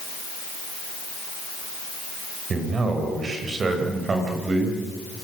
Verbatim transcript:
"You know," she said uncomfortably.